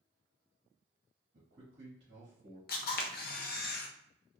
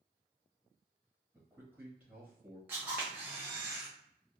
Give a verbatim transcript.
But quickly tell four.